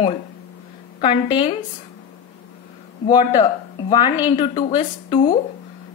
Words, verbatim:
mole. Contains water. one into two is two.